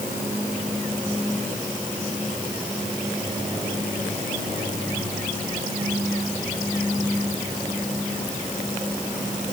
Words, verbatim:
(no speech)